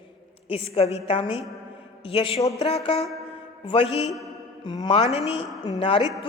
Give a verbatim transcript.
इस कविता में यशोधरा का वही माननीय नारीत्व